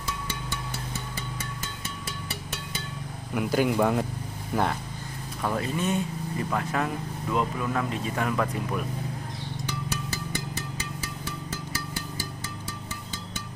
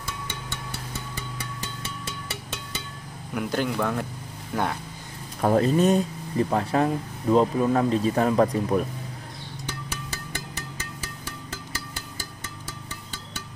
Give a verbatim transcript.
ngentring banget. Nah, kalau ini dipasang dua puluh enam digital empat simpul.